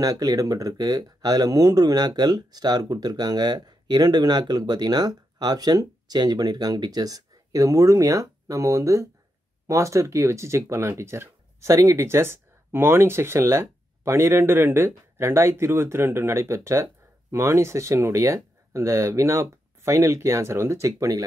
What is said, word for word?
வினாக்கள் இடம்பெற்றிருக்கு. அதில் மூன்று வினாக்கள் ஸ்டார் கொடுத்துருக்காங்க. இரண்டு வினாக்களுக்கு பார்த்தீங்கன்னா ஆப்ஷன் சேஞ்ச் பண்ணியிருக்காங்க டீச்சர்ஸ். இது முழுமையாக நம்ம வந்து மாஸ்டர் கீயை வச்சு செக் பண்ணலாம் டீச்சர். சரிங்க டீச்சர்ஸ், மார்னிங் செக்ஷனில் பன்னிரெண்டு ரெண்டு ரெண்டாயிரத்தி இருபத்தி ரெண்டு நடைபெற்ற மார்னிங் செக்ஷனுடைய அந்த வினா ஃபைனல் கீ ஆன்சர் வந்து செக் பண்ணிக்கலாம்.